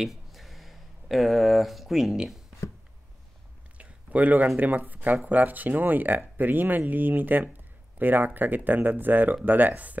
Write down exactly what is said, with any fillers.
Eh, quindi quello che andremo a calcolarci noi è prima il limite per h che tende a zero da destra.